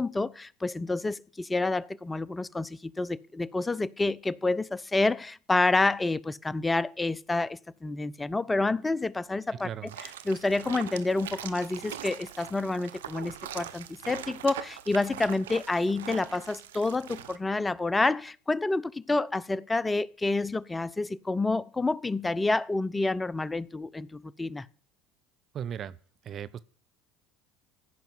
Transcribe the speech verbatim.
punto, pues entonces quisiera darte como algunos consejitos de de cosas de qué qué puedes hacer para, eh, pues cambiar esta esta tendencia, ¿no? Pero antes de pasar esa Sí, parte, claro. me gustaría como entender un poco más. Dices que estás normalmente como en este cuarto antiséptico y básicamente ahí te la pasas toda tu jornada laboral. Cuéntame un poquito acerca de qué es lo que haces y cómo cómo pintaría un día normal en tu en tu rutina. Pues mira, eh, pues